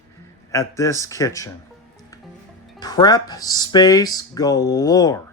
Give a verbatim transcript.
at this kitchen. Prep space galore.